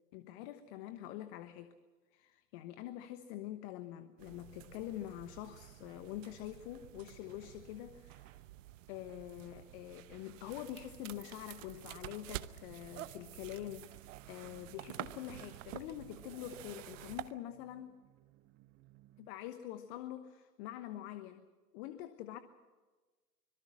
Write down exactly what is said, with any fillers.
أنت عارف كمان هاقول لك على حاجة، يعني أنا باحس إن أنت لمّا لمّا بتتكلم مع شخص وأنت شايفه وِش لوِش كده، آآ آآ م هو بيحس بمشاعرك وانفعالاتك آه، في الكلام، آآ بيحس بكل حاجة، غير لمّا تكتب له رسالة. أنت ممكن مثلًا تبقى عايز توصّل له معنى معيّن وأنت بتبعت